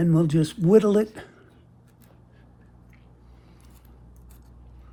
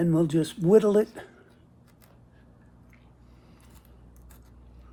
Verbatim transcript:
And we'll just whittle it.